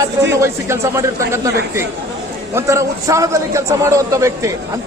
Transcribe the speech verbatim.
ವಹಿಸಿ ಕೆಲಸ ಮಾಡಿರ್ತಕ್ಕಂಥ ವ್ಯಕ್ತಿ, ಒಂಥರ ಉತ್ಸಾಹದಲ್ಲಿ ಕೆಲಸ ಮಾಡುವಂತ ವ್ಯಕ್ತಿ.